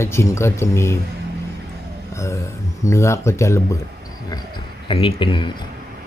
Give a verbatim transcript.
ชินก็จะมีเอ่อเนื้อก็จะระเบิดอันนี้เป็น